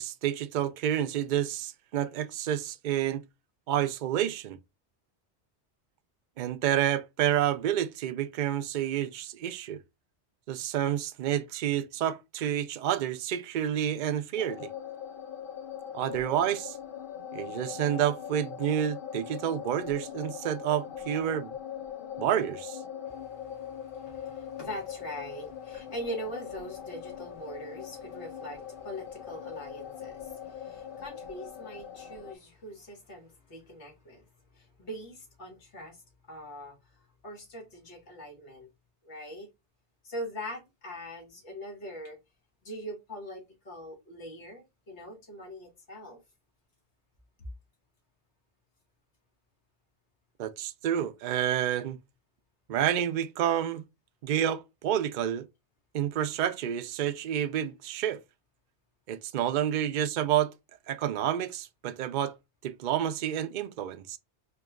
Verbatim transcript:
digital currency does not exist in isolation. Interoperability becomes a huge issue. Systems need to talk to each other securely and fairly. Otherwise, you just end up with new digital borders instead of fewer barriers. That's right. And you know what? Those digital borders could reflect political alliances. Countries might choose whose systems they connect with based on trust uh, or strategic alignment, right? So that adds another geopolitical layer, you know, to money itself. That's true. And many become geopolitical infrastructure is such a big shift. It's no longer just about economics, but about diplomacy and influence.